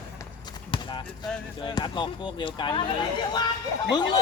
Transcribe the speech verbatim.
เวลาเจอนัดหลอกพวกเดียวกันเลยมึง